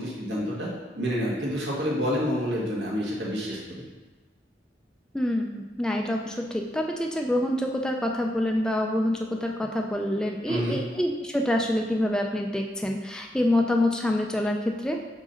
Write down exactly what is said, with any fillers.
সিদ্ধান্তটা মেনে নেওয়ার। কিন্তু সকলে বলে মঙ্গলের জন্য আমি সেটা বিশ্বাস করি। হুম, না এটা অবশ্য ঠিক। তবে যে, যে গ্রহণযোগ্যতার কথা বললেন বা অগ্রহণযোগ্যতার কথা বললেন, এই হুম। এই এই বিষয়টা আসলে কিভাবে আপনি দেখছেন? এই মতামত সামনে চলার ক্ষেত্রে?